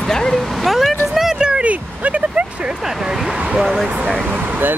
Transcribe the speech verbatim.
Dirty. My lens is not dirty. Look at the picture. It's not dirty. Well, it looks dirty. That